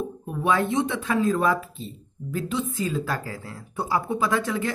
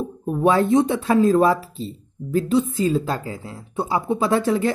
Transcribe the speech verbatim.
वायु तथा निर्वात की विद्युतशीलता कहते हैं। तो आपको पता चल गया